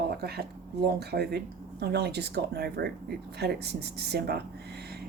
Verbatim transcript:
Like I had long COVID. I've only just gotten over it. I've had it since December.